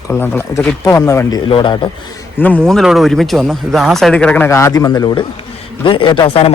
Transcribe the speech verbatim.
കൊള്ളാം കൊള്ളാം. ഇതൊക്കെ ഇപ്പോൾ വന്ന വണ്ടി ലോഡാട്ടോ. ഇന്ന് മൂന്ന് ലോഡ് ഒരുമിച്ച് വന്നു. ഇത് ആ സൈഡിൽ കിടക്കണൊക്കെ ആദ്യം വന്ന ലോഡ്. ഇത് ഏറ്റവും അവസാനം